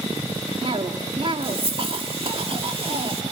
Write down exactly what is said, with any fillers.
No, no.